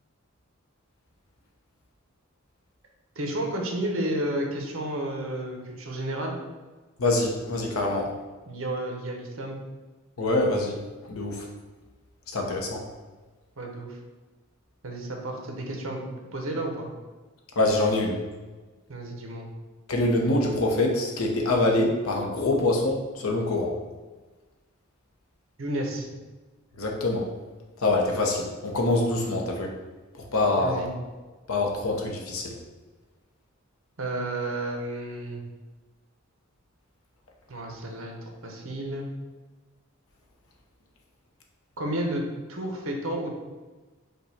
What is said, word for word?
T'es chaud, on continue les euh, questions euh, culture générale Vas-y, vas-y, carrément. liées, à liées à l'islam? Ouais, vas-y, de ouf. C'était intéressant. Ouais, de ouf. Vas-y, ça part. T'as des questions à me poser là ou pas? Vas-y, j'en ai une. Vas-y, dis-moi. Quel est le nom du prophète qui a été avalé par un gros poisson selon le Coran? Younes. Exactement. Ça va, c'était facile. On commence doucement, t'as vu? Pour Vas-y. pas, pas avoir trop de trucs difficiles. Euh... Ouais, celle-là est trop facile. Combien de tours fait-on au